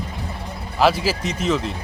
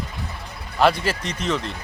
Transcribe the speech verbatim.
আজকে তৃতীয় দিন।